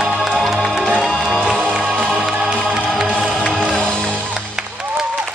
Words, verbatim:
(no speech)